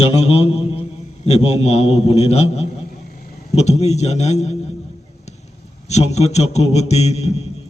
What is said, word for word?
জনগণ এবং মা ও বোনেরা, প্রথমেই জানাই শঙ্কর চক্রবর্তীর